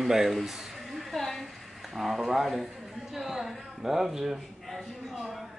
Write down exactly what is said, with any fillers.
Bailey's. Okay. Alrighty. Enjoy. Love you. Love you more.